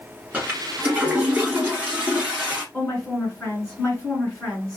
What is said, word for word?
Oh, my former friends, my former friends.